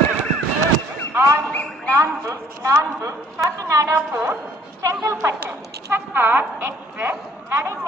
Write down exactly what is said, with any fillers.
ஆறு நான்கு நான்கு காக்கிநாடா போர்ட் செங்கல்பட்டு சர்க்கார் எக்ஸ்பிரஸ் நடைமுறை